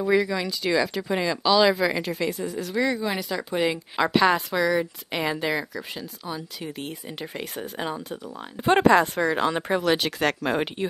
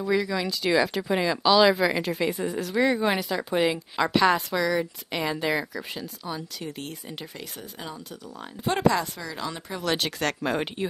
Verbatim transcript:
What we're going to do after putting up all of our interfaces is we're going to start putting our passwords and their encryptions onto these interfaces and onto the line. To put a password on the privilege exec mode, you